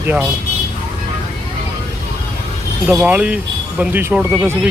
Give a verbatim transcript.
ਜਾਣ। ਦੀਵਾਲੀ ਬੰਦੀ ਛੋੜ ਦਿਵਸ ਵੀ